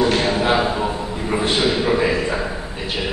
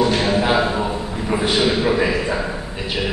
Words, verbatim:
di mandato di professione protetta, eccetera.